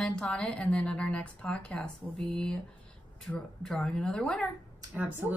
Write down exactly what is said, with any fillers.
on it, and then at our next podcast we'll be dr drawing another winner. Absolutely.